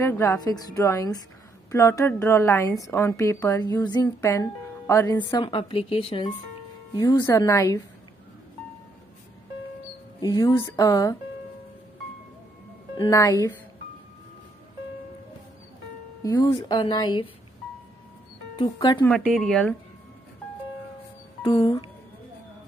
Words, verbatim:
graphics drawings. Plotter draw lines on paper using pen, or in some applications use a knife. Use a knife. Use a knife to cut material. To